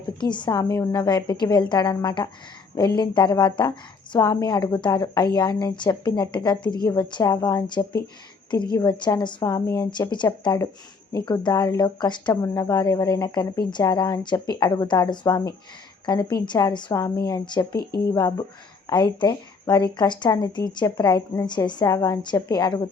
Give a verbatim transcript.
వైపుకి స్వామి ఉన్న వైపుకి వెళ్తాడనమాట. వెళ్ళిన తర్వాత స్వామి అడుగుతారు, అయ్యా నేను చెప్పినట్టుగా తిరిగి వచ్చావా అని చెప్పి. తిరిగి వచ్చాను స్వామి అని చెప్పి చెప్తాడు. నీకు దారిలో కష్టం ఉన్నవారు ఎవరైనా కనిపించారా అని చెప్పి అడుగుతాడు స్వామి. కనిపించారు స్వామి అని చెప్పి ఈ బాబు. అయితే వారి కష్టాన్ని తీర్చే ప్రయత్నం చేశావా అని చెప్పి అడుగుతాడు.